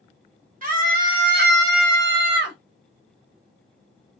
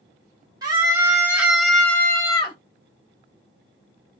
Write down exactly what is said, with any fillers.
(no speech)